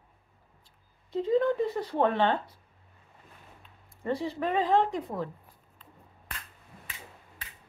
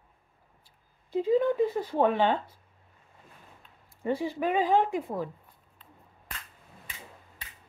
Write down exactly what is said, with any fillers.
Did you know this is walnut? This is very healthy food.